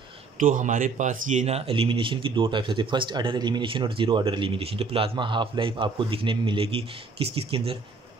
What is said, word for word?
तो हमारे पास ये ना एलिमिनेशन की दो टाइप्स होते हैं, फर्स्ट ऑर्डर एलिमिनेशन और ज़ीरो ऑर्डर एलिमिनेशन। तो प्लाज्मा हाफ लाइफ आपको दिखने में मिलेगी किस किस के अंदर,